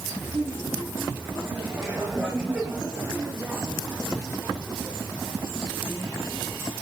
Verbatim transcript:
(no speech)